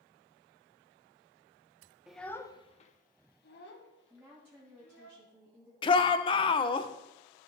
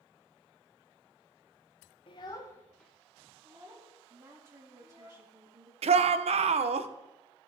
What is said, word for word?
Now turn your attention from the Come on!